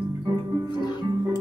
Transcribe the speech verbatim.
(no speech)